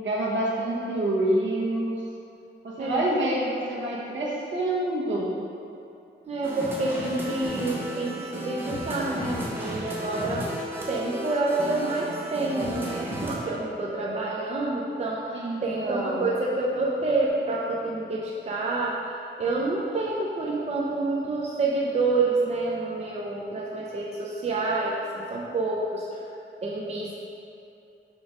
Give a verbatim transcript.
Pegava bastante Reels. Você vai vendo, você vai crescendo. É, porque a gente tem que se dedicar, né? Agora, sempre agora mais tempo, né? Porque eu não tô trabalhando, então tem uma coisa que eu vou ter para poder me dedicar. Eu não tenho, por enquanto, muitos seguidores, né, no meu, nas minhas redes sociais, assim, são poucos. Tem visto